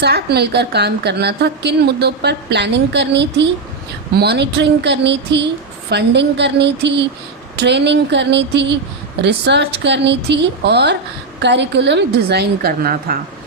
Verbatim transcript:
साथ मिलकर काम करना था। किन मुद्दों पर प्लानिंग करनी थी, मॉनिटरिंग करनी थी, फंडिंग करनी थी, ट्रेनिंग करनी थी, रिसर्च करनी थी और करिकुलम डिज़ाइन करना था।